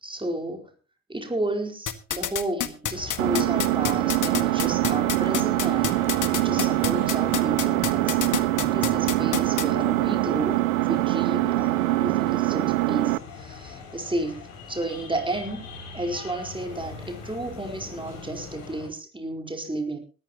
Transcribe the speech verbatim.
So it holds the home, just holds our past and nurtures our present and just supports our future plans. It is the space where we grow, we dream, and we feel a sense of peace, the safe. So in the end, I just want to say that a true home is not just a place you just live in.